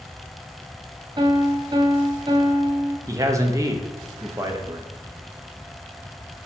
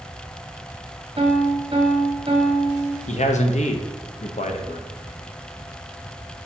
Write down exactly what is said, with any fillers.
"He has indeed," replied Edward.